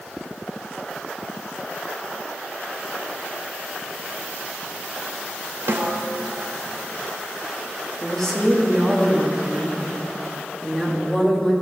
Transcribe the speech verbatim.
You see, we all belong to me, and not one of my